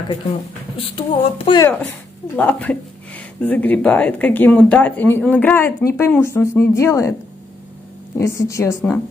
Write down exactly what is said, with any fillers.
Как ему... Что? П? Лапой загребает, как ему дать. Он играет, не пойму, что он с ней делает, если честно.